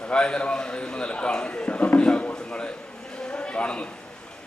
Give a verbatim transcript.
സഹായകരമായ നിലക്കാണ് ശതാബ്ദി ആഘോഷങ്ങളെ കാണുന്നത്.